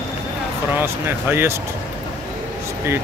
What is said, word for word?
France में highest speed